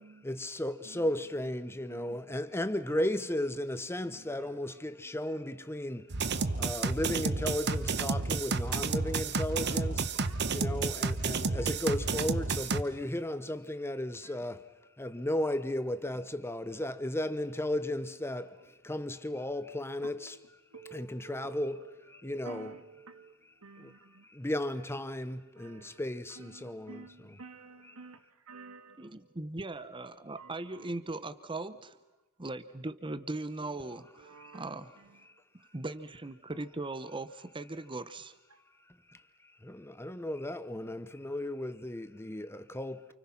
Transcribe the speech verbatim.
It's so so strange, you know, and and the graces, in a sense, that almost get shown between uh, living intelligence talking with non-living intelligence, you know, and, and as it goes forward. So, boy, you hit on something that is, uh, I have no idea what that's about. Is that is that an intelligence that comes to all planets and can travel, you know, beyond time and space and so on? So. Yeah, uh, are you into occult? Like, do, uh, do you know uh, banishing ritual of egregores? I don't know. I don't know that one. I'm familiar with the the occult